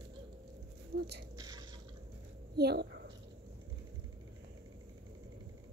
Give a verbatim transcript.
What? Yellow.